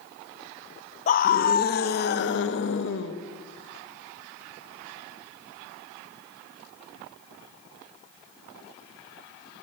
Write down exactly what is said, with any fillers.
(no speech)